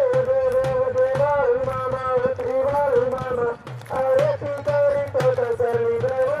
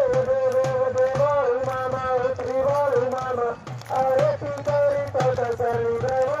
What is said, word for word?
mama, mama, mama,